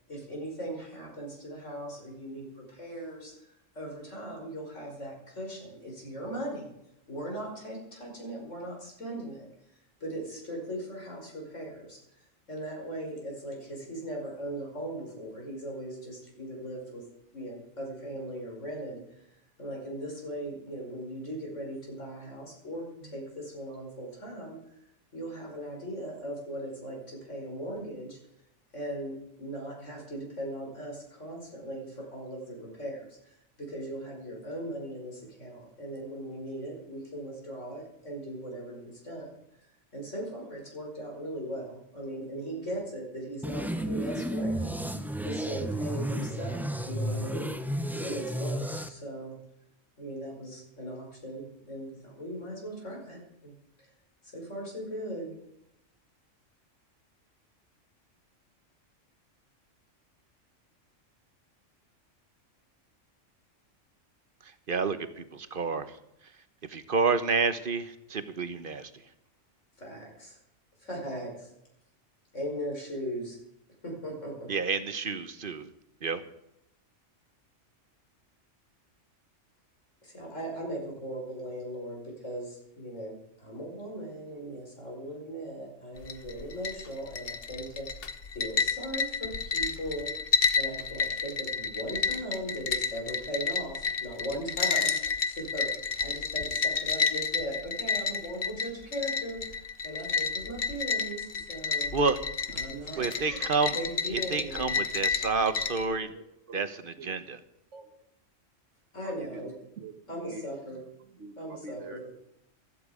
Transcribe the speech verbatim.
If anything happens to the house or you need repairs over time, you'll have that cushion. It's your money. We're not touching it, we're not spending it, but it's strictly for house repairs. And that way, it's like, because he's never owned a home before. He's always just either lived with, you know, other family or rented. I'm like, in this way, you know, when you do get ready to buy a house or take this one on full time, you'll have an idea of what it's like to pay a mortgage and not have to depend on us constantly for all of the repairs, because you'll have your own money in this account, and then when we need it, we can withdraw it and do whatever needs done. And so far, it's worked out really well. I mean, and he gets it that he's not messing around. He's paying himself, you know what I mean? And it's worked. So, I mean, that was an option, and thought we might as well try it. And so far, so good. Yeah, I look at people's cars. If your car's nasty, typically you're nasty. Facts. Facts. And your shoes. Yeah, and the shoes too. Yep. See, I, I make a horrible landlord because, you know, I'm a woman, and yes, I will admit, I am very emotional, and I tend to feel sorry for people, and I can't think of one time that it's ever paid off. Not one time. So I just had to suck it up and admit, okay, I'm a horrible judge of character, and I think with my feelings, so. Well, but if they come, if they come with that sob story, that's an agenda. I know. I'm a sucker. I'm a sucker.